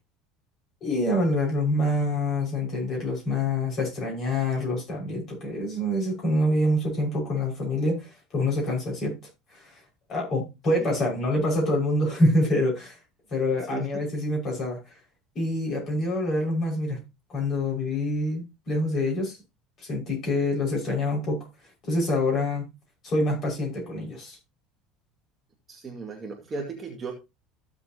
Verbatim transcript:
Y a valorarlos más, a entenderlos más, a extrañarlos también, porque eso, a veces cuando uno vive mucho tiempo con la familia, pues uno se cansa, ¿cierto? Ah, o puede pasar, no le pasa a todo el mundo, pero, pero a mí a Sí. veces sí me pasaba. Y aprendí a valorarlos más, mira, cuando viví lejos de ellos, sentí que los extrañaba un poco. Entonces ahora soy más paciente con ellos. Sí, me imagino. Fíjate que yo